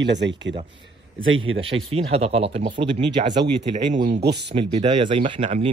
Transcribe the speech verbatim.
زي كده زي هدا. شايفين هذا غلط، المفروض بنيجي على زاويه العين ونقص من البدايه زي ما احنا عاملين